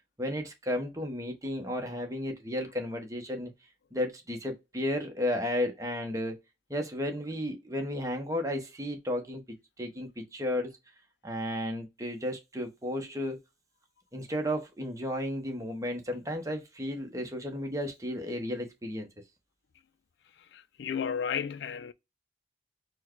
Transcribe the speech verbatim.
When it's come to meeting or having a real conversation, that's disappear. Uh, and, and uh, yes, when we when we hang out, I see talking pic- taking pictures and to just to post uh, instead of enjoying the moment. Sometimes I feel uh, social media is still a real experiences. You are right, and